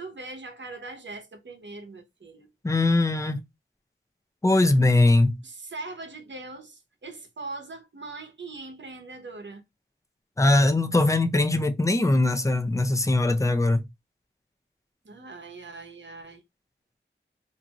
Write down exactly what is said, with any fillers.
Tu veja a cara da Jéssica primeiro, meu filho. Hum, pois bem. Serva de Deus, esposa, mãe e empreendedora. Ah, eu não tô vendo empreendimento nenhum nessa, nessa senhora até agora. Ai, ai, ai.